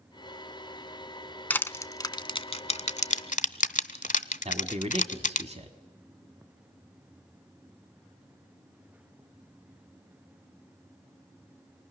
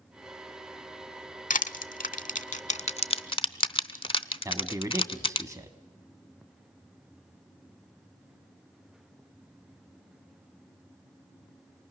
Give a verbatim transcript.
That would be ridiculous, he said.